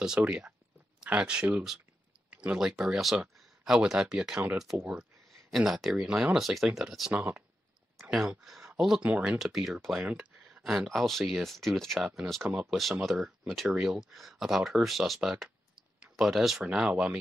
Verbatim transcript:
the Zodiac. Hack's shoes, and Lake Berryessa, how would that be accounted for in that theory? And I honestly think that it's not. Now, I'll look more into Peter Plant, and I'll see if Judith Chapman has come up with some other material about her suspect. But as for now, I mean,